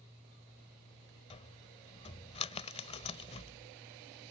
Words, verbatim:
(no speech)